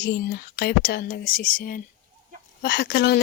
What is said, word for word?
in qaybta aad naga siiseen waxa kale